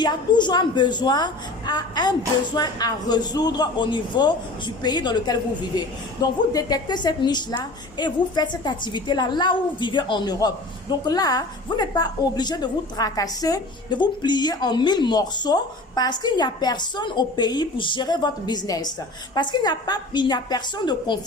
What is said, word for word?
Il y a toujours un besoin, un besoin à résoudre au niveau du pays dans lequel vous vivez. Donc, vous détectez cette niche-là et vous faites cette activité-là, là où vous vivez en Europe. Donc là, vous n'êtes pas obligé de vous tracasser, de vous plier en mille morceaux parce qu'il n'y a personne au pays pour gérer votre business. Parce qu'il n'y a pas, il n'y a personne de confiance.